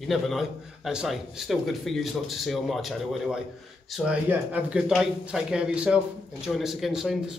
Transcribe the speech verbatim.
you never know. As I say, still good for you not to see on my channel anyway. So uh, yeah, have a good day, take care of yourself, and join us again soon.